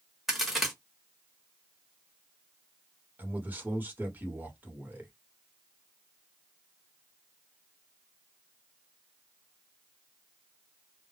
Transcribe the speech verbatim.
And with a slow step, he walked away.